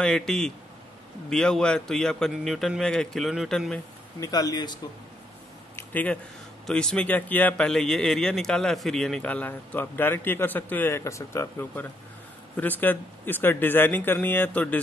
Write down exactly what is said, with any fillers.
अस्सी दिया हुआ है तो ये आपका न्यूटन में है, किलो न्यूटन में निकाल लिया इसको, ठीक है। तो इसमें क्या किया है, पहले ये एरिया निकाला है फिर ये निकाला है। तो आप डायरेक्ट ये कर सकते हो या ये कर सकते हो, आपके ऊपर है। फिर इसका इसका डिजाइनिंग करनी है तो